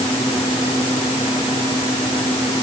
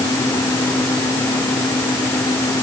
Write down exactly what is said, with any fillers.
(no speech)